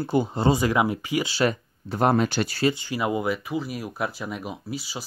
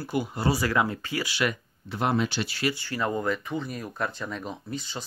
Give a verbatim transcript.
rozegramy pierwsze dwa mecze ćwierćfinałowe turnieju karcianego Mistrzostwa